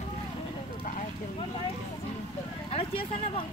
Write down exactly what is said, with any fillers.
Alo chia sân bông